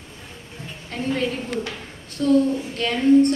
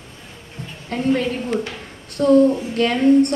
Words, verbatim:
and very good. So games